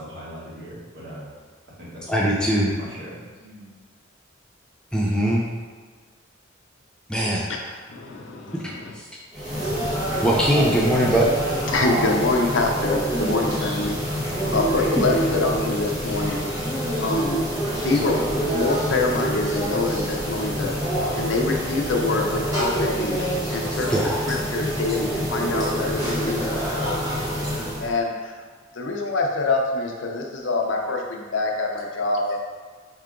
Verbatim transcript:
I do too. Mhm. Man. Joaquin, good morning, bud. Good morning, Pastor. Good morning, family. Um, first letter that I'll read this morning. Um, people more fair-minded than those that join them, and they receive the word with confidence and search the Yeah. scriptures daily to find out what it is. And the reason why it stood out to me is because this is uh, my first week back at my job, and